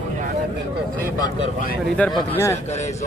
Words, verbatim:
फिर इधर पत्तियां हैं।